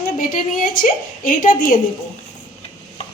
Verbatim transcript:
বেটে নিয়েছি, এইটা দিয়ে দেব।